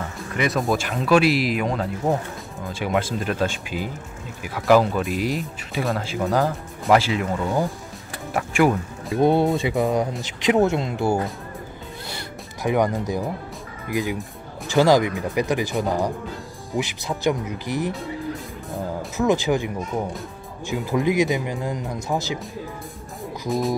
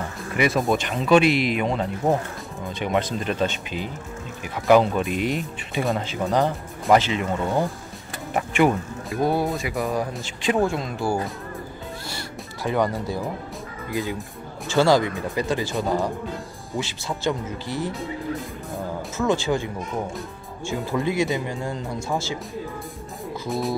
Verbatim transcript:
그래서 뭐 장거리용은 아니고 어 제가 말씀드렸다시피 이렇게 가까운 거리 출퇴근하시거나 마실용으로 딱 좋은, 그리고 제가 한 십 킬로미터 정도 달려왔는데요. 이게 지금 전압입니다. 배터리 전압 오십사 점 육이 어 풀로 채워진 거고, 지금 돌리게 되면은 한 사십구